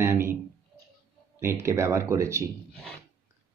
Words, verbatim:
আমি নেটকে ব্যবহার করেছি।